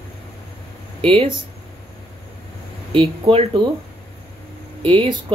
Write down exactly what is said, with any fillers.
is equal to a square